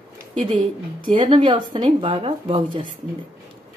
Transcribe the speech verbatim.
ఇది జీర్ణ వ్యవస్థని బాగా బాగు చేస్తుంది.